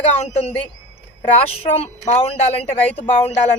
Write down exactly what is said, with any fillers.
ఉంటుంది. రాష్ట్రం బాగుండాలంటే రైతు బాగుండాలంటే